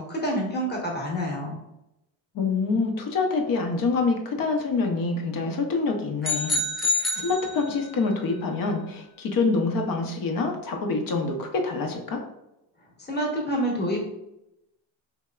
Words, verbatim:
크다는 평가가 많아요. 오, 투자 대비 안정감이 크다는 설명이 굉장히 설득력이 있네. 스마트팜 시스템을 도입하면 기존 농사 방식이나 작업 일정도 크게 달라질까? 스마트팜을 도입